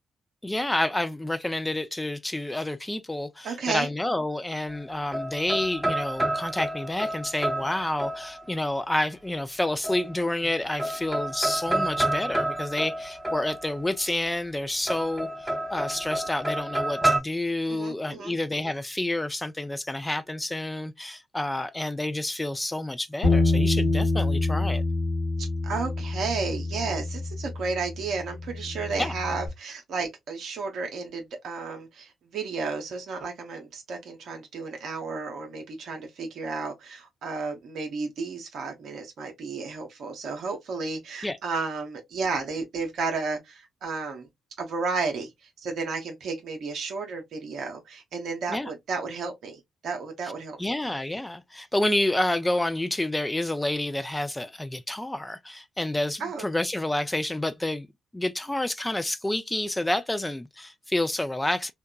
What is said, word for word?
Yeah, I I've recommended it to to other people that I Okay. know, and, um, they, you know, contact me back and say, "Wow," you know, "I've, you know, fell asleep during it, I feel so much better," because they were at their wit's end, they're so, uh, stressed out, they don't know what to Mhm, do, uh, mhm. either they have a fear of something that's gonna happen soon, uh, and they just feel so much better, so you should definitely try it. Okay, yes, this is a great idea, and I'm pretty sure they Yeah. have like a shorter ended um, video, so it's not like I'm, I'm stuck in trying to do an hour or maybe trying to figure out uh, maybe these five minutes might be helpful. So hopefully, Yeah. um, yeah, they they've got a um, a variety, so then I can pick maybe a shorter video, and then that Yeah. would that would help me. That would that would help me. Yeah, yeah. But when you uh, go on YouTube, there is a lady that has a, a guitar and does Oh, progressive relaxation, but the guitar is kind of squeaky, so that doesn't feel so relaxing.